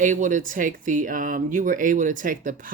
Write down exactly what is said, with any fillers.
able to take the, um, you were able to take the